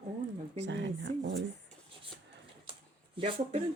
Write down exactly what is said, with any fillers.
Oh, mag-message. Sana all. Hindi ako, pero